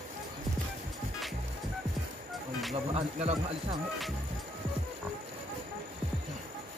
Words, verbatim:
Labah alik labah alik sama.